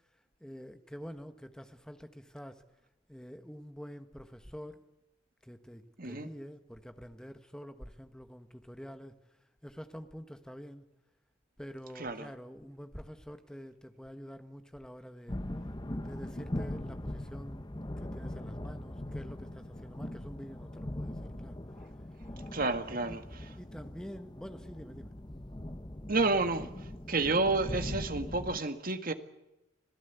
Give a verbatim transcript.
eh, que bueno, que te hace falta quizás eh, un buen profesor que te, te Uh-huh. guíe, porque aprender solo, por ejemplo, con tutoriales, eso hasta un punto está bien, pero Claro. claro, un buen profesor te, te puede ayudar mucho a la hora de, de decirte la posición que tienes en las manos, qué es lo que estás haciendo mal, que es un vídeo no te lo puede decir, claro. Claro, claro. Y también, bueno, sí, dime, dime. No, no, no. Que yo es eso, un poco sentí que